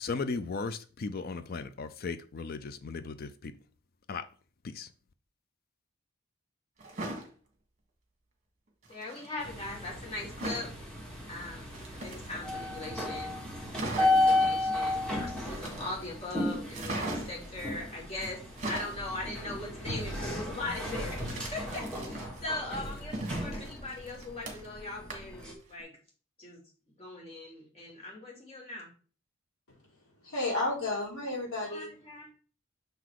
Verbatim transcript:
Some of the worst people on the planet are fake, religious, manipulative people. I'm out. Peace. There we have it, guys. That's a nice clip. Um, it's time for manipulation, investigation, all the above in the sector. I guess, I don't know. I didn't know what to name it because there was a lot in there. So um, I'm giving the floor if anybody else would like to go. Y'all been like just going in, and I'm going to yield now. Hey, I'll go. Hi, everybody. Hi.